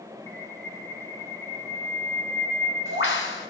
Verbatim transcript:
(no speech)